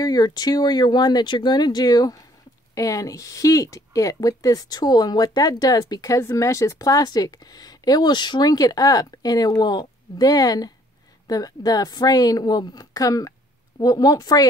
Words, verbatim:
your two or your one that you're going to do and heat it with this tool. And what that does, because the mesh is plastic, it will shrink it up, and it will then the the frame will come won't fray